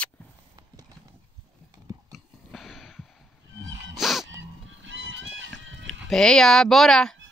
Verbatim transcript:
Peia, bora!